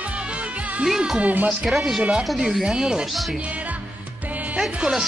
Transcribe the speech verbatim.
L'incubo mascherato isolato di Eugenio Rossi. Ecco la